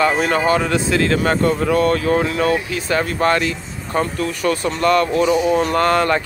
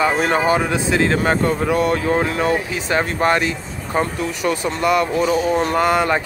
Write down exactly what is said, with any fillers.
We're in the heart of the city, the Mecca of it all. You already know. Peace to everybody. Come through, show some love. Order online like